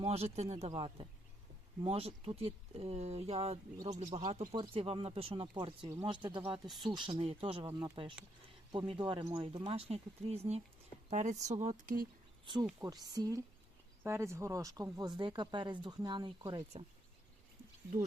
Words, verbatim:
Можете не давати. Може, тут є, е, я роблю багато порцій, вам напишу на порцію. Можете давати сушений, теж вам напишу. Помідори мої домашні тут різні. Перець солодкий, цукор, сіль, перець горошком, гвоздика, перець духмяний, кориця. Дуже